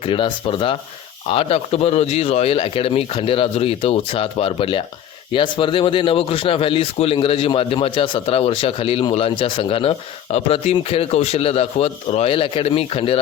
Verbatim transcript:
क्रीडा स्पर्धा आठ ऑक्टोबर रोजी रॉयल अकॅडमी खंडेराजुरी इथं उत्साहात पार पडल्या। या स्पर्धेमध्ये नवकृष्णा व्हॅली स्कूल इंग्रजी माध्यमाच्या सतरा वर्षाखालील मुलांच्या संघानं अप्रतिम खेळ कौशल्य दाखवत रॉयल अकॅडमी खंडेराजुरी